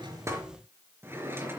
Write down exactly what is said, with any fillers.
(no speech)